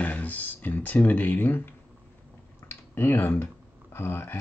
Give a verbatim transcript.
as intimidating and uh,